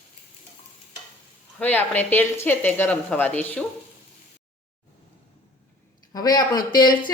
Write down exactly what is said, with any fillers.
હવે આપણે તેલ છે તે ગરમ થવા દઈશું. હવે આપણું તેલ છે